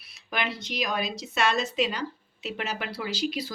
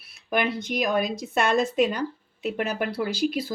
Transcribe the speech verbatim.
पण जी ऑरेंजची साल असते ना, ती पण आपण थोडीशी किसून